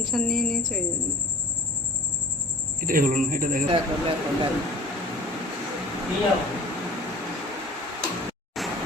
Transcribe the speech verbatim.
Tension নিয়ে নিয়েছে ওই জন্য এটা হলো না। এটা দেখো দেখো দেখো